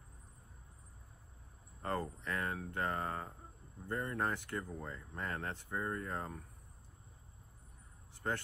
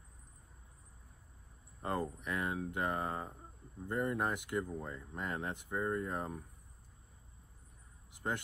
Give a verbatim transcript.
Oh, and uh, very nice giveaway. Man, that's very, um, especially